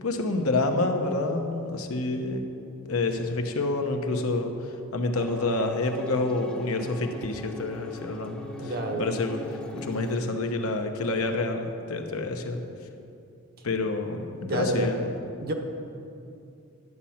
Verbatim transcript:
Puede ser un drama, ¿verdad? Así, de ciencia ficción o incluso ambientado en otra época o universo ficticio, te voy a decir, ¿no? Ya. Me parece mucho más interesante que la, que la vida real, te, te voy a decir. Pero, ya, pero sí. Yo,